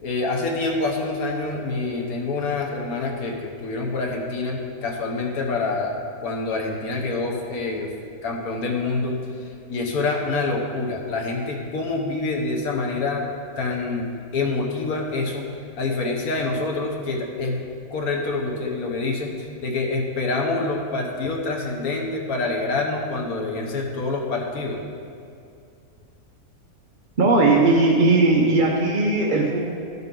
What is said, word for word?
Eh, hace tiempo, hace unos años, mi, tengo unas hermanas que, que estuvieron por Argentina, casualmente para cuando Argentina quedó eh, campeón del mundo, y eso era una locura. La gente cómo vive de esa manera tan emotiva eso, a diferencia de nosotros, que es correcto lo que usted lo que dice, de que esperamos los partidos trascendentes para alegrarnos cuando deberían ser todos los partidos. No, y, y, y, y aquí el